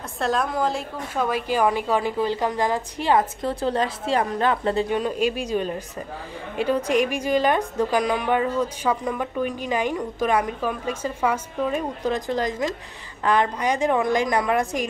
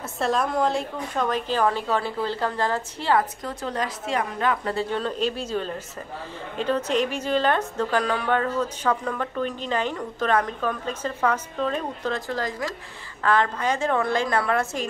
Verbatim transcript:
আসসালামু আলাইকুম সবাইকে অনেক অনেক ওয়েলকাম জানাচ্ছি। আজকেও চলে আসছি আমরা আপনাদের জন্য এবি জুয়েলার্সে। এটা হচ্ছে এবি জুয়েলার্স, দোকান নম্বর হচ্ছে শপ নম্বর টোয়েন্টি নাইন, উত্তর আমির কমপ্লেক্সের ফার্স্ট ফ্লোরে। উত্তরা চলে আসবেন। আর ভাইয়াদের অনলাইন নাম্বার আছে, এই